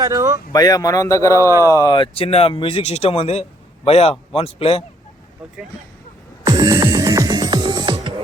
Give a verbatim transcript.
భయ్యా మన దగ్గర చిన్న మ్యూజిక్ సిస్టమ్ ఉంది భయ్యా, వన్స్ ప్లే. ఓకే